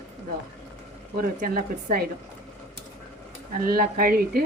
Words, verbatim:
இதோ ஊற வச்சு நல்லா பெருசாகிடும். நல்லா கழுவிட்டு